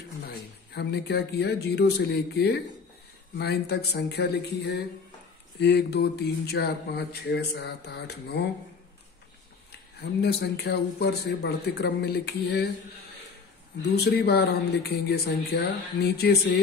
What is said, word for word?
Nine. हमने क्या किया, जीरो से लेके नाइन तक संख्या लिखी है, एक दो तीन चार पाँच छः सात आठ नौ। हमने संख्या ऊपर से बढ़ते क्रम में लिखी है। दूसरी बार हम लिखेंगे संख्या नीचे से